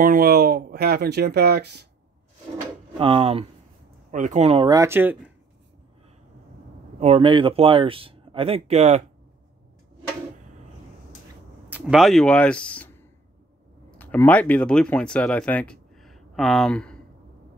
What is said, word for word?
Cornwell half inch impacts, um, or the Cornwell ratchet, or maybe the pliers. I think uh, value wise, it might be the Blue Point set, I think. Um,